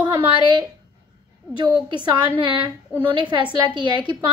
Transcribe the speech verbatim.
तो हमारे जो किसान हैं उन्होंने फैसला किया है कि